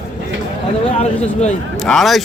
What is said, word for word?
আড়াইশো